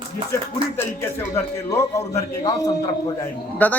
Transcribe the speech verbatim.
जिससे पूरी तरीके से उधर के लोग और उधर के गांव संतृप्त हो जाएंगे। दादा